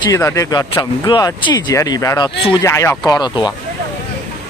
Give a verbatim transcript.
记得这个整个季节里边的租价要高得多。